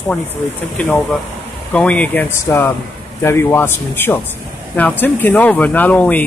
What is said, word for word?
twenty-three, Timkenova, going against um, Debbie Wasserman Schultz. Now, Timkenova not only